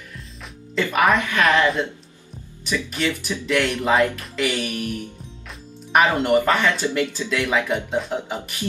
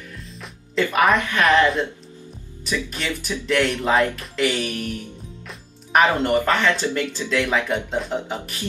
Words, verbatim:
If I had to give today like a, I don't know, if I had to make today like a, a, a key